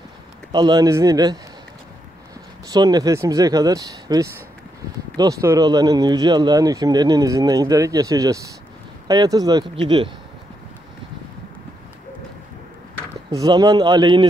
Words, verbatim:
Allah'ın izniyle son nefesimize kadar biz dosdoğru olanın, Yüce Allah'ın hükümlerinin izinden giderek yaşayacağız. Hayat hızla akıp gidiyor. Zaman aleyhinize